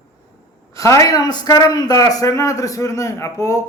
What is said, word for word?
Hi നമസ്കാരം, ദാസനാണ് തൃശ്ശൂരിൽ നിന്ന്. അപ്പോൾ